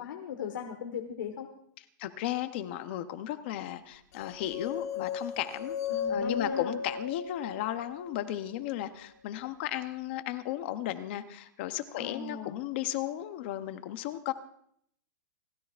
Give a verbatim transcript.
quá nhiều thời gian vào công việc như thế không? Thật ra thì mọi người cũng rất là, ờ, hiểu và thông cảm, Ừm, ờ, may nhưng mà cũng ha. cảm giác rất là lo lắng, bởi vì giống như là mình hông có ăn ăn uống ổn định nè, rồi sức khỏe nó Ờ. cũng đi xuống, rồi mình cũng xuống cân.